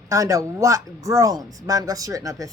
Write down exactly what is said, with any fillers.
And the what grounds man go straighten up your